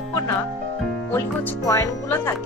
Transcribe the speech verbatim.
না ওই হচ্ছে পয়েন্ট গুলো থাকে